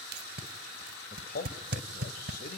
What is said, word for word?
The culprit was sitting